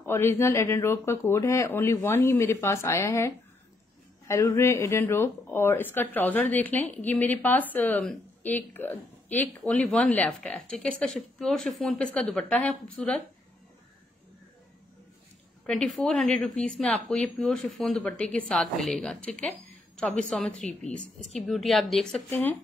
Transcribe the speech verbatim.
Original एडेनरोब का code है, only one ही मेरे पास आया है, हेलुरे एडेनरोब। और इसका ट्राउजर देख लें, ये मेरे पास एक एक ओनली वन लेफ्ट है, ठीक है। इसका प्योर शिफॉन पे इसका दुपट्टा है खूबसूरत, ट्वेंटी फोर हंड्रेड रुपीज में आपको ये प्योर शिफॉन दुपट्टे के साथ मिलेगा, ठीक है। चौबीस सौ में थ्री पीस, इसकी ब्यूटी आप देख सकते हैं।